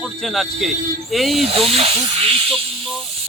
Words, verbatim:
করছেন আজকে এই জমি খুব গুরুত্বপূর্ণ